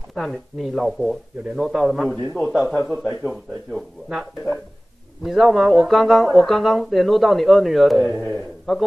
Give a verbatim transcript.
那你你老婆有联络到了吗？有联络到，她说来救我，来救我、啊。那你知道吗？我刚刚我刚刚联络到你二女儿，她跟